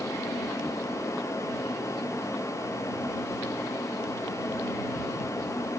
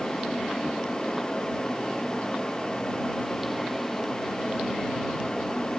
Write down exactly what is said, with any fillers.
(no speech)